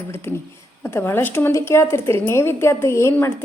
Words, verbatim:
ಬಿಡ್ತೀನಿ. ಮತ್ತು ಭಾಳಷ್ಟು ಮಂದಿ ಕೇಳ್ತಿರ್ತೀರಿ ನೈವೇದ್ಯದ್ದು ಏನು ಮಾಡ್ತೀರಿ